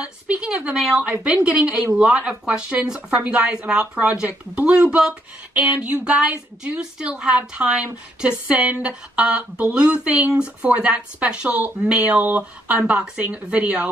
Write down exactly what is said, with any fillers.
Speaking of the mail, I've been getting a lot of questions from you guys about Project Blue Book, and you guys do still have time to send uh, blue things for that special mail unboxing video.